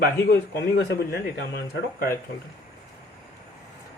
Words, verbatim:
বাঢ়ি গৈ কমি গৈছে বুলি নাই, তেতিয়া আমাৰ আনচাৰটো কাৰেক্ট হ'ল।